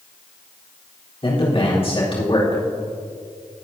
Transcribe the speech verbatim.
Then the band set to work.